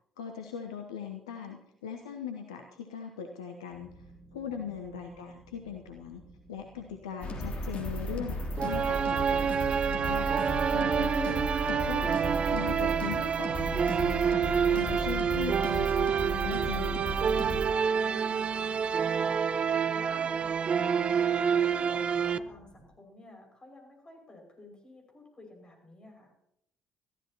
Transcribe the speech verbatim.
ก็จะช่วยลดแรงต้านและสร้างบรรยากาศที่กล้าเปิดใจกันผู้ดำเนินรายการที่เป็นกำลังและกติกาที่ชัดเจนในเรื่องบางสังคมเนี่ยเขายังไม่ค่อยเปิดพื้นที่พูดคุยกันแบบนี้อะค่ะ